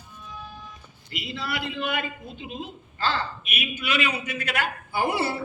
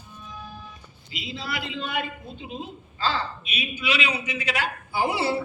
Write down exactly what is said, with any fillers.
వీణాదులు వారి కూతురు ఈ ఇంట్లోనే ఉంటుంది కదా? అవును.